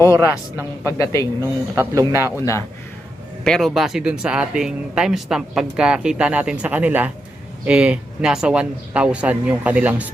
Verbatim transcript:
oras ng pagdating nung tatlong nauna. Pero base dun sa ating timestamp, pagkakita natin sa kanila, eh nasa one thousand yung kanilang